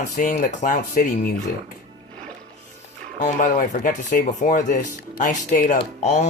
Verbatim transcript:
seeing the Cloud City music. Oh, and by the way, I forgot to say before this, I stayed up all